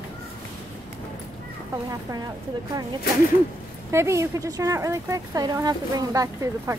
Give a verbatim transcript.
Probably have to run out to the car and get them. Maybe you could just run out really quick so I don't have to bring them back through the park.